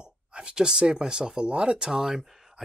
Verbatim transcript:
I've just saved myself a lot of time.